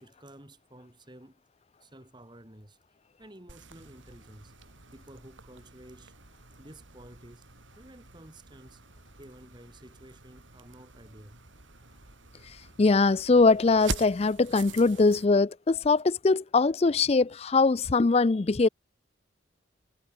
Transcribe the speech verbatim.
It comes from some self-awareness and emotional intelligence. People who cultivate these qualities remain constant even when situations are not ideal. Yeah, so at last I have to conclude this with the soft skills also shape how someone behaves